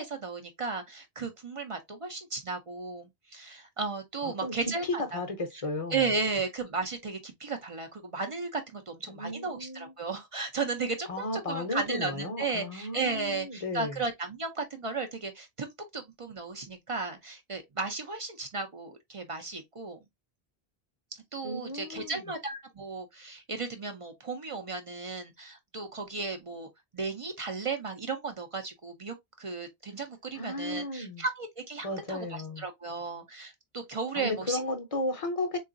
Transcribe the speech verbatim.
해서 넣으니까 그 국물 맛도 훨씬 진하고 어 또 아 막 좀 깊이가 계절마다 다르겠어요. 예예. 그 맛이 되게 깊이가 달라요. 그리고 마늘 같은 것도 엄청 많이 음. 넣으시더라고요. 저는 되게 쪼끔 아 쪼끔은 마늘도 간을 넣어요? 넣었는데 아 예 그러니까 네. 그런 양념 같은 거를 되게 듬뿍듬뿍 넣으시니까 예 맛이 훨씬 진하고 이렇게 맛이 있고 또 이제 음. 계절마다 뭐 예를 들면 뭐 봄이 오면은 또 거기에 뭐 냉이, 달래 막 이런 거 넣어 가지고 미역 그 된장국 끓이면은 아 향이 되게 향긋하고 맞아요. 맛있더라고요. 또 아 겨울에 근데 뭐 시 그런 건 또 한국에